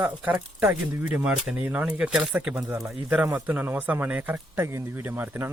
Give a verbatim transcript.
ಕರೆಕ್ಟಾಗಿ ಒಂದು ವಿಡಿಯೋ ಮಾಡ್ತೇನೆ. ನಾನು ಈಗ ಕೆಲಸಕ್ಕೆ ಬಂದದಲ್ಲ ಇದರ ಮತ್ತು ನಾನು ಹೊಸ ಮನೆ ಕರೆಕ್ಟಾಗಿ ಒಂದು ವಿಡಿಯೋ ಮಾಡ್ತೇನೆ.